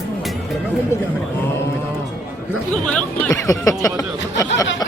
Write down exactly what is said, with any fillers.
그러면 홈복이 하나가 나옵니다. 이거 뭐요? 어, 맞아요.